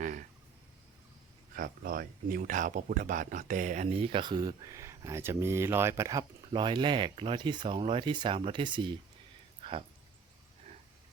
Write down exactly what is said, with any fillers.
อ่าครับรอยนิ้วเท้าพระพุทธบาทเนาะแต่อันนี้ก็คืออาจจะมีรอยประทับรอยแรกรอยที่สองรอยที่สามรอยที่สี่ครับ